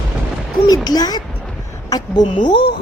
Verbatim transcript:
kumidlat at bumuo